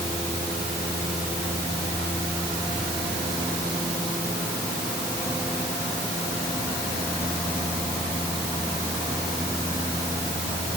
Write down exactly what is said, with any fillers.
(no speech)